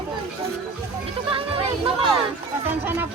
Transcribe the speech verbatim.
Dito ka na rin, mama. Pasensya na po.